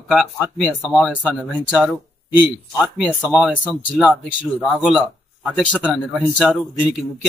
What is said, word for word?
ఒక ఆత్మీయ సమావేశాన్ని నిర్వహించారు. ఈ ఆత్మీయ సమావేశం జిల్లా అధ్యక్షుడు రాఘోల అధ్యక్షతన నిర్వహించారు. దీనికి ముఖ్య